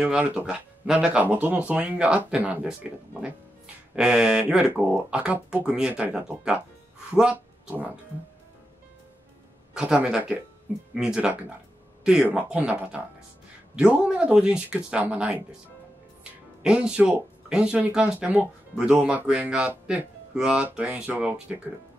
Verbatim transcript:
があるとか、何らか元の素因があってなんですけれどもね。えー、いわゆるこう、赤っぽく見えたりだとか、ふわっとなんていうかね。片目だけ見づらくなる。っていう、まあ、こんなパターンです。両目が同時に出血ってあんまないんですよね。炎症。炎症に関しても、ブドウ膜炎があって、ふわーっと炎症が起きてくる。